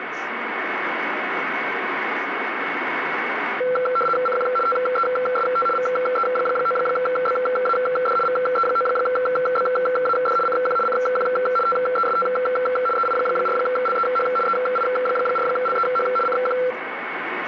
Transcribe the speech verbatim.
(no speech)